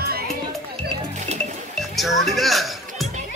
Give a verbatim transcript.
Turn it up.